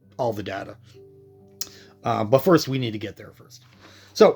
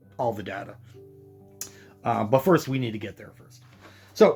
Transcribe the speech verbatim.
all the data. Uh, but first, we need to get there first. So